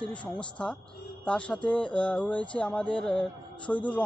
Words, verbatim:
সংস্থা, তার সাথে রয়েছে আমাদের শহীদুর